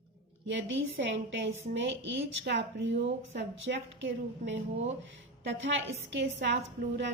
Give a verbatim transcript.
यदि सेंटेंस में ईच का प्रयोग सब्जेक्ट के रूप में हो तथा इसके साथ प्लूरल